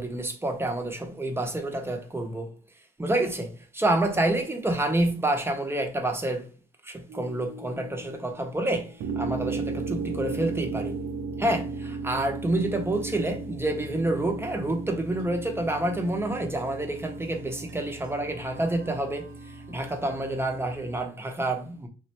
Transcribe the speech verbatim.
বিভিন্ন স্পটে আমাদের সব ওই বাসে করে যাতায়াত করব, বোঝা গেছে? সো আমরা চাইলেই কিন্তু হানিফ বা শ্যামলীর একটা বাসের লোক কন্ট্রাক্টরের সাথে কথা বলে আমরা তাদের সাথে একটা চুক্তি করে ফেলতেই পারি। হ্যাঁ, আর তুমি যেটা বলছিলে যে বিভিন্ন রুট, হ্যাঁ রুট তো বিভিন্ন রয়েছে, তবে আমার যে মনে হয় যে আমাদের এখান থেকে বেসিক্যালি সবার আগে ঢাকা যেতে হবে। ঢাকা তো আমরা যে না ঢাকা